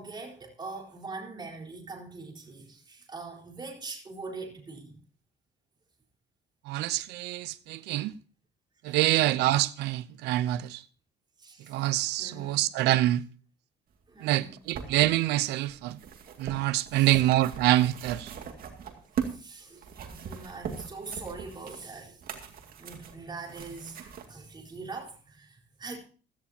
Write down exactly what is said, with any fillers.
Get uh, one memory completely, uh, which would it be? Honestly speaking, the day I lost my grandmother, it was so sudden, and I keep blaming myself for not spending more time with her. Mm, I'm so sorry about that. Mm, That is completely rough. I